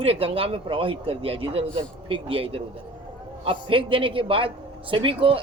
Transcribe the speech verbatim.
पूरे गंगा में प्रवाहित कर दिया, जिधर उधर फेंक दिया, इधर उधर। अब फेंक देने के बाद सभी को